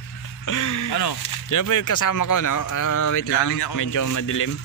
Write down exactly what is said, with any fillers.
Ano? Yan po yung kasama ko, no? Uh, wait lang, medyo madilim.